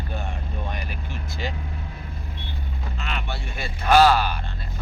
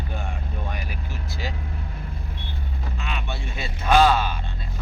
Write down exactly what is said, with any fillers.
જો અહીંયા લખ્યું જ છે આ બાજુ હે ધાર અને